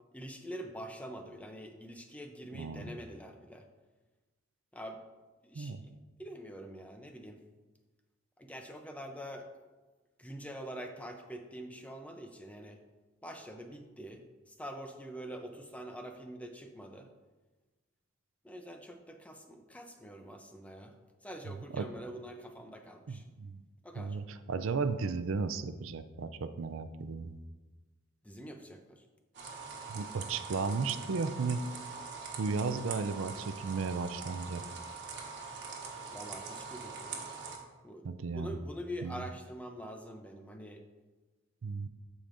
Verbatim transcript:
İlişkileri başlamadı bile. Hani ilişkiye girmeyi denemediler bile. Ya şey, bilemiyorum ya, ne bileyim. Gerçi o kadar da güncel olarak takip ettiğim bir şey olmadığı için yani başladı bitti. Star Wars gibi böyle otuz tane ara filmi de çıkmadı. O yüzden çok da kas, kasmıyorum aslında ya. Sadece okurken böyle bunlar kafamda kalmış. O kadar. Acaba dizide nasıl yapacaklar? Çok merak ediyorum. Dizi mi yapacaklar? Bu açıklanmıştı ya hani bu yaz galiba çekilmeye başlanacak. Vallahi hiç bilmiyorum. Bu, bunu, bunu bir araştırmam lazım benim. Hani hmm.